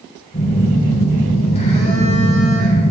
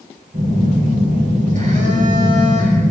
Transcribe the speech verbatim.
(no speech)